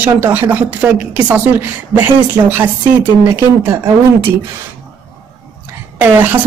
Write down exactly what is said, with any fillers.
شنطه او حاجه احط فيها كيس عصير، بحيث لو حسيت انك انت او انتي آه حصل